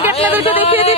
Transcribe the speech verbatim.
আপনাদেরকে দেখিয়ে দিচ্ছি।